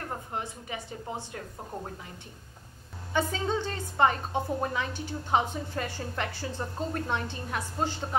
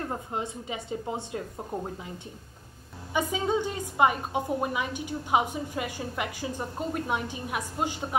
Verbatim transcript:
of hers who tested positive for COVID nineteen. A single day spike of over ninety-two thousand fresh infections of COVID nineteen has pushed the